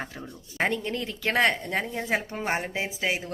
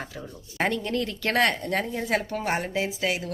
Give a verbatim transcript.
മാത്രമേ ഉള്ളൂ. ഞാനിങ്ങനെ ഇരിക്കണ ഞാനിങ്ങനെ ചിലപ്പം വാലന്റൈൻസ് ഡേ ഇതുപോലെ